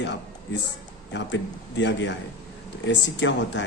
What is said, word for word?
आप इस यहाँ पे दिया गया है। तो ऐसी क्या होता है